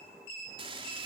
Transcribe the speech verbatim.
(no speech)